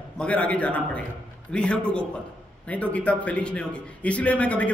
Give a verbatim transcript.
मगर आगे जाना पड़ेगा, we have to go further, नहीं तो किताब फिनिश नहीं होगी। इसलिए मैं कभी